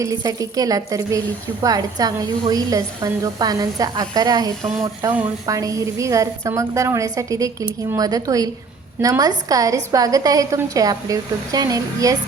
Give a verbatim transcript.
वेलीसाठी केला तर वेलीची वाढ चांगली होईलच, पण जो पानांचा आकार आहे तो मोठा होऊन पाने हिरवीगार चमकदार होण्यासाठी देखील ही मदत होईल। नमस्कार, स्वागत आहे तुमचे आपले यूट्यूब चॅनेल यस